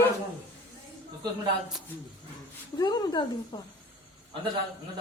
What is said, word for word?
उसको उसमें डाल, जो मैं डाल दूंगा अंदर डाल अंदर